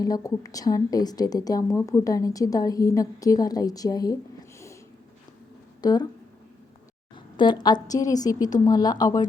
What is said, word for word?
ला खूप छान टेस्ट येते, त्यामुळे फुटाण्याची डाळ ही नक्की घालायची आहे. तर तर आजची रेसिपी तुम्हाला आवड